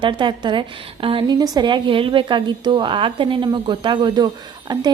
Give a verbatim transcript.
ಮಾತಾಡ್ತಾ ಇರ್ತಾರೆ, ನೀನು ಸರಿಯಾಗಿ ಹೇಳಬೇಕಾಗಿತ್ತು, ಆಗ್ತಾನೆ ನಮಗೆ ಗೊತ್ತಾಗೋದು ಅಂತ